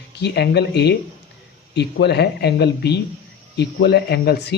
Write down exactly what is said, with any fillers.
कि angle A equal है angle B equal है एंगल सी